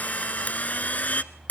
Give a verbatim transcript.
(no speech)